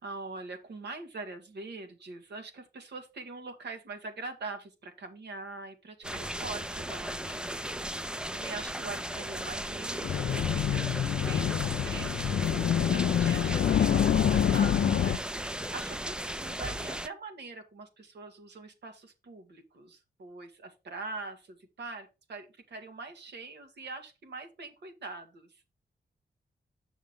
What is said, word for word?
Ah, olha, com mais áreas verdes, acho que as pessoas teriam locais mais agradáveis para caminhar e praticar esportes ao ar livre. Também acho que parques interativos e atividades sociais contribuiriam muito. Assim, mas até a maneira como as pessoas usam espaços públicos, pois as praças e parques fa- ficariam mais cheios e acho que mais bem cuidados.